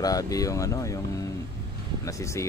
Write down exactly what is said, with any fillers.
Grabe yung ano, yung nasisira.